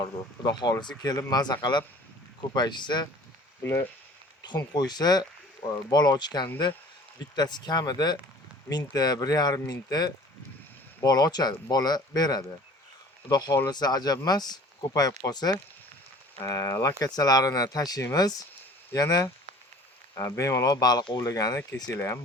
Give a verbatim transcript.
Xudo xolisi kelib maza qilib ko'payishsa, bular tuxum qo'ysa, bola ochganda bittasi kamida mingta, bir yarim mingta bola ochadi, bola beradi. Xudo xolisi ajab emas, ko'payib qolsa, lokatsiyalarini tashiymiz. Yana bemalol baliq ovlagani kesinglar ham